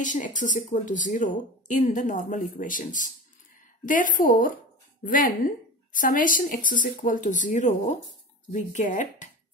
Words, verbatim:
x is equal to zero in the normal equations. Therefore, when summation x is equal to zero, we get